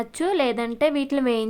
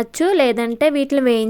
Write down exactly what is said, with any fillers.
లేదంటే వీటిని వేయించి